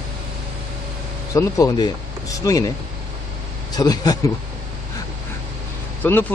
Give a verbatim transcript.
썬루프가 근데 수동이네. 자동이 아니고. 썬루프